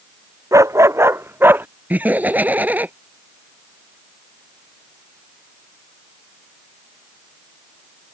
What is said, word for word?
(no speech)